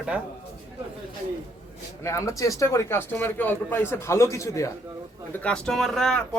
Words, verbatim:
এটা মানে আমরা চেষ্টা করি কাস্টমারকে অল্প প্রাইসে ভালো কিছু দেওয়া, কিন্তু কাস্টমাররা